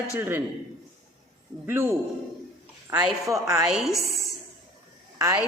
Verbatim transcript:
Children, blue. I for ice. I